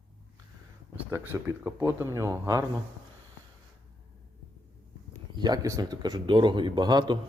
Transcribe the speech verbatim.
Ось так все під капотом в нього, гарно. Якісно, як то кажуть, дорого і багато.